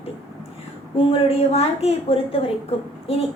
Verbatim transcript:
உங்களுடைய வாழ்க்கையை பொறுத்த வரைக்கும் இனி